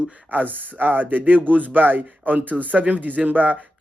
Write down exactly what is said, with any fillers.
as uh, the day goes by until seventh of December